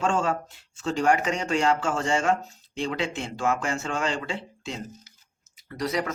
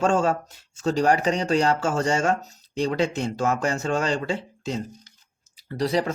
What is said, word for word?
पर होगा, इसको डिवाइड करेंगे तो ये आपका हो जाएगा एक बटे तीन, तो आपका आंसर होगा एक बटे तीन। दूसरे प्रश्न